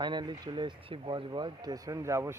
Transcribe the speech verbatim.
finally চলে এসেছি Budge Budge station, যাবো